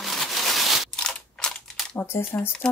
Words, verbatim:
어제 산 스타벅스